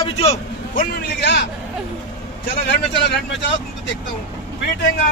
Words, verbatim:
Phone में मिलेगा। चलो घर में चलो घर में चलो, तुमको देखता हूँ पीटेंगा।